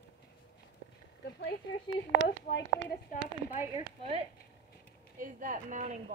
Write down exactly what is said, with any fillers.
The place where she's most likely to stop and bite your foot is that mounting bar.